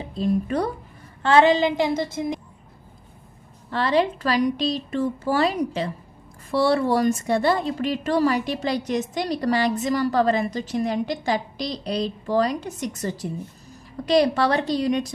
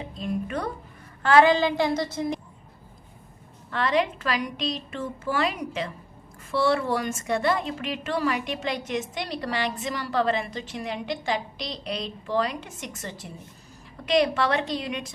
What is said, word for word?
Into RL అంటే ఎంత వచ్చింది? RL twenty two point four ohms కదా. ఇప్పుడు ఈ టూ మల్టిప్లై చేస్తే మీకు మ్యాక్సిమం పవర్ ఎంత వచ్చింది అంటే థర్టీ ఎయిట్ పాయింట్ సిక్స్ వచ్చింది. Okay, పవర్కి units